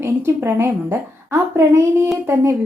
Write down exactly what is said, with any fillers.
എനിക്കും പ്രണയമുണ്ട്. ആ പ്രണയിനിയെ തന്നെ